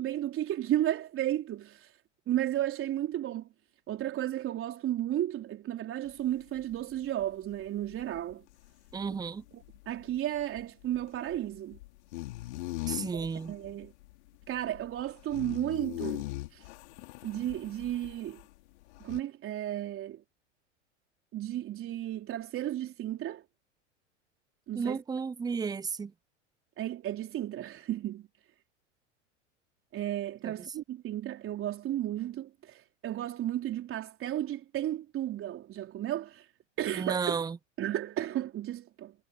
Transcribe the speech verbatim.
bem do que, que aquilo é feito. Mas eu achei muito bom. Outra coisa que eu gosto muito, na verdade, eu sou muito fã de doces de ovos, né? No geral. Uhum. Aqui é, é tipo o meu paraíso. Sim. É, cara, eu gosto muito de. de como é que. É, de, de travesseiros de Sintra. Não sei Nunca se ouvi esse. é, é de Sintra. É, travesseiro de Sintra, eu gosto muito. Eu gosto muito de pastel de tentugal. Já comeu? Não. Desculpa.